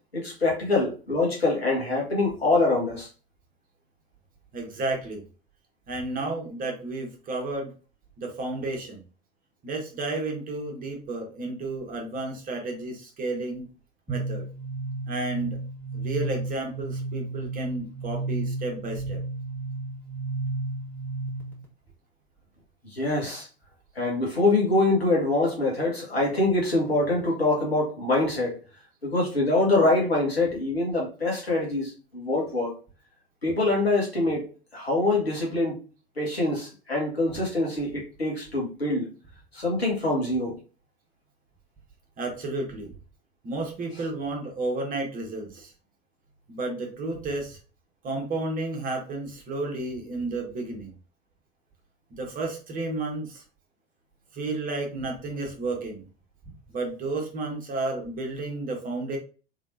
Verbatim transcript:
It's practical, logical, and happening all around us. Exactly. And now that we've covered the foundation, let's dive into deeper into advanced strategy scaling method and real examples people can copy step by step. Yes. And before we go into advanced methods, I think it's important to talk about mindset because without the right mindset, even the best strategies won't work. People underestimate how much discipline, patience, and consistency it takes to build something from zero. Absolutely. Most people want overnight results, but the truth is compounding happens slowly in the beginning. The first three months feel like nothing is working, but those months are building the foundation